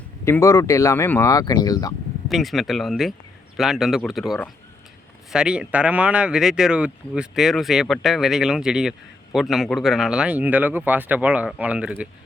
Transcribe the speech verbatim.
டிம்போ root எல்லாமே மகாகனிகள் தான். Clings மெத்தடில் வந்து பிளான்ட் வந்து கொடுத்துட்டு வரோம். சரி தரமான விதை தேர்வு தேர்வு செய்யப்பட்ட விதைகளும் செடிகள் போட்டு நம்ம கொடுக்குறனால தான் இந்தளவுக்கு ஃபாஸ்ட்டாக வளர்ந்துருக்கு.